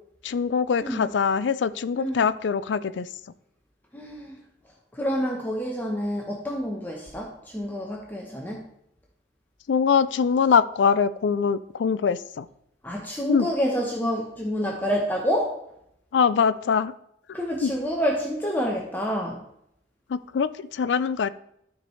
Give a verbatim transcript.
중국을 가자 해서 중국 대학교로 가게 됐어. 그러면 거기서는 어떤 공부했어? 중국 학교에서는? 중국 중문학과를 공부, 공부했어. 아, 중국에서 중국, 중문학과를 했다고? 아, 맞아. 그러면 중국어를 진짜 잘하겠다. 아, 그렇게 잘하는 거